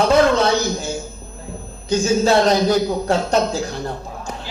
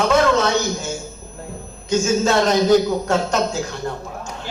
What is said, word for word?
खबर आई है कि जिंदा रहने को कर्तव्य दिखाना पड़ता है।